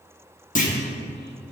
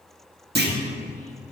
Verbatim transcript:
(no speech)